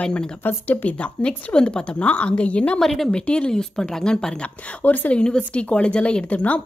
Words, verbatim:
Join பண்ணுங்க. First step இதுதான். Next வந்து பார்த்தோம்னா அங்கே என்ன மாதிரியான மெட்டீரியல் யூஸ் பண்ணுறாங்கன்னு பாருங்க. ஒரு சில யூனிவர்சிட்டி காலேஜ் எல்லாம் எடுத்தோம்னா